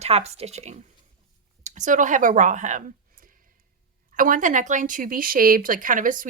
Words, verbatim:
top stitching. So it'll have a raw hem. I want the neckline to be shaped like kind of a sweet